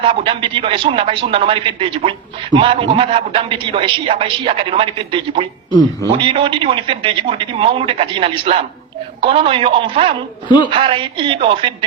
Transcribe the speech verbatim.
madhabu dambitiɗo e sunna ɓay sunna no mari feddeji boyi maɗum ko madhabu dambitiɗo e shi'a ɓay shi'a kadi no mari feddeji boyi ko ɗiɗo ɗiɗi woni feddeji ɓurɗi ɗi mawnude ka diina l'islam kono noon yo on faamu haray ɗiɗo fedde